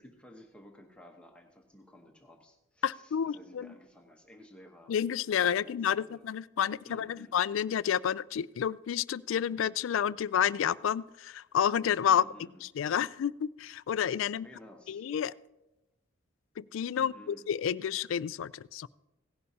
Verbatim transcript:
gibt quasi für Work and Traveler einfach zu bekommene Jobs. Ach so, das heißt, ich bin angefangen als Englischlehrer. Englischlehrer, ja genau, das hat meine Freundin. Ich habe eine Freundin, die hat Japanologie studiert im Bachelor und die war in Japan auch und die war auch Englischlehrer. Oder in einem genau. Café Bedienung, wo sie Englisch reden sollte. So.